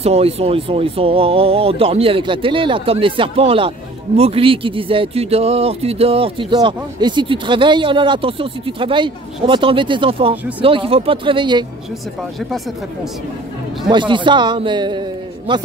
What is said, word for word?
Ils sont, ils sont, ils sont, ils sont endormis avec la télé, là, comme les serpents, là. Mowgli qui disait, tu dors, tu dors, tu dors. Et si tu te réveilles, oh là là, attention, si tu te réveilles, je on va t'enlever tes enfants. Donc pas. Il ne faut pas te réveiller. Je ne sais pas, j'ai pas cette réponse. Moi, je dis ça, hein, mais... Moi,